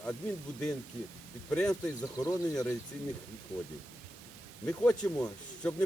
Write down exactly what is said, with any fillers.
адмінбудинки, підприємства із захоронення радіаційних відходів. Ми хочемо, щоб не